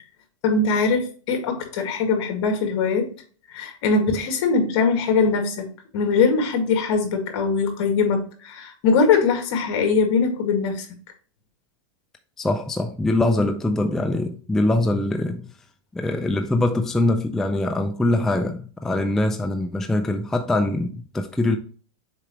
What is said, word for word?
طب انت عارف ايه اكتر حاجة بحبها في الهوايات؟ انك بتحس انك بتعمل حاجة لنفسك من غير ما حد يحاسبك او يقيمك، مجرد لحظة حقيقية بينك وبين نفسك. صح صح، دي اللحظة اللي بتفضل، يعني دي اللحظة اللي اللي بتفضل تفصلنا في، يعني عن كل حاجة، عن الناس، عن المشاكل، حتى عن التفكير